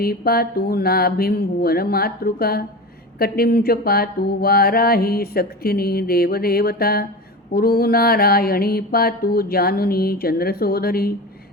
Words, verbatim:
पातु नाभिं भुवनमातृका कटिं च पातु वाराही सख्थिनी देवदेवता उरू नारायणी पातु जानुनी चंद्रसोदरी